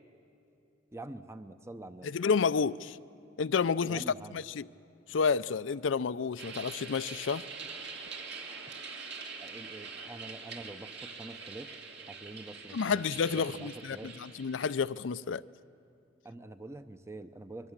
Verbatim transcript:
يا عم محمد صلى على النبي. اعتبرهم ما جوش. انت لو ما جوش مش هتعرف تمشي. سؤال سؤال انت لو ما جوش ما تعرفش تمشي الشهر؟ انا انا لو باخد خمس آلاف هتلاقيني بس ما حدش دلوقتي بياخد خمس آلاف. ما حدش بياخد خمس آلاف. انا انا بقول لك مثال. انا بقول لك